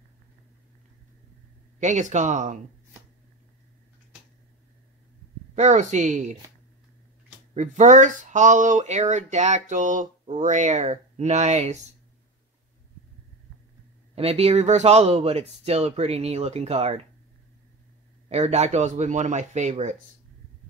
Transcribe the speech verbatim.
Kangaskhan. Ferroseed. Reverse Hollow Aerodactyl Rare. Nice. It may be a reverse hollow, but it's still a pretty neat looking card. Aerodactyl has been one of my favorites.